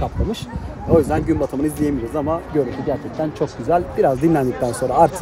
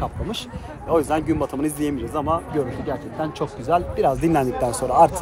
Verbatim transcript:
kaplamış. O yüzden gün batımını izleyemeyiz ama görüntü gerçekten çok güzel. Biraz dinlendikten sonra artık